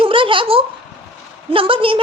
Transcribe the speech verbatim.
सिमरन है वो number name है।